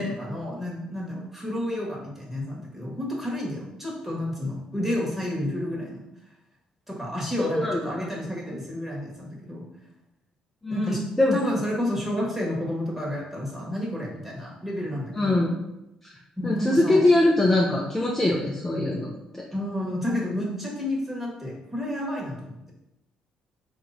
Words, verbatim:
とかの、ななんだろう、フローヨガみたいなやつなんだけど、ほんと軽いんだよ。ちょっとなんつうの、腕を左右に振るぐらいのとか、足をなんかちょっと上げたり下げたりするぐらいのやつなんだけど、なんかし、で多も、分それこそ小学生の子供とかがやったらさ、何これみたいなレベルなんだけうど、ん。ほんと続けてさ、やるとなんか気持ちいいよね、そういうのって。うん、だけどむっちゃ筋肉痛になって、これやばいなと思って。